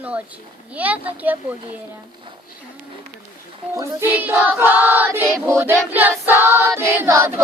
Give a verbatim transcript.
Ночі є таке повір'я. Усіх до хати будем плясати на